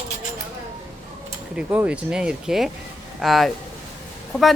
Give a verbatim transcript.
그리고 요즘에 이렇게 아